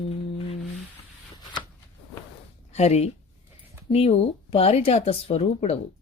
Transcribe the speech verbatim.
హరి, నీవు పారిజాత స్వరూపుడవు.